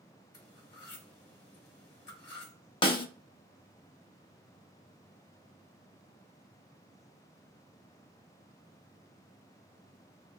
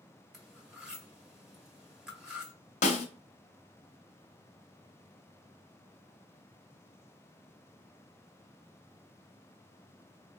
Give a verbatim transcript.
(no speech)